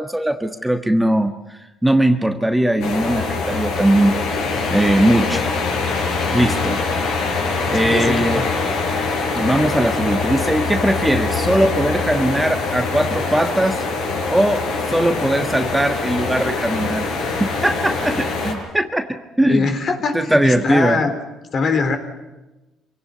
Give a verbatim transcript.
sola, pues creo que no, no me importaría y no me afectaría también eh, mucho. Listo. Sí, sí. Eh, vamos a la siguiente. Dice, ¿qué prefieres? ¿Solo poder caminar a cuatro patas o solo poder saltar en lugar de caminar? Esto está divertido. Está, está medio raro.